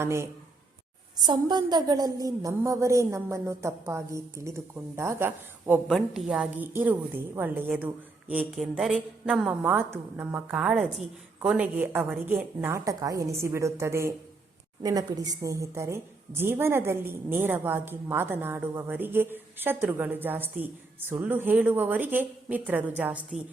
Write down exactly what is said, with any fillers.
ಸಂಬಂಧಗಳಲ್ಲಿ ನಮ್ಮವರೇ ನಮ್ಮನ್ನು ತಪ್ಪಾಗಿ ತಿಳಿದುಕೊಂಡಾಗ ಒಬ್ಬಂಟಿಯಾಗಿ ಇರುವುದೇ ಒಳ್ಳೆಯದು. ಏಕೆಂದರೆ ನಮ್ಮ ಮಾತು, ನಮ್ಮ ಕಾಳಜಿ ಕೊನೆಗೆ ಅವರಿಗೆ ನಾಟಕ ಎನಿಸಿಬಿಡುತ್ತದೆ. ನೆನಪಿಡಿ ಸ್ನೇಹಿತರೆ, ಜೀವನದಲ್ಲಿ ನೇರವಾಗಿ ಮಾತನಾಡುವವರಿಗೆ ಶತ್ರುಗಳು ಜಾಸ್ತಿ, ಸುಳ್ಳು ಹೇಳುವವರಿಗೆ ಮಿತ್ರರು ಜಾಸ್ತಿ.